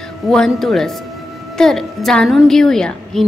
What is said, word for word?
One तुळस. तर जाणून घेऊया